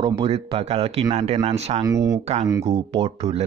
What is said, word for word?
para murid bakal kinantenan sangu kanggo padha